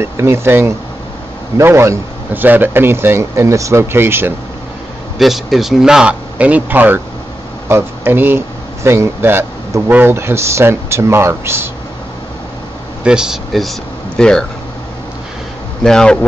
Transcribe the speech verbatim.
anything, no one has added anything in this location. This is not any part of anything that the world has sent to Mars. This is there. Now,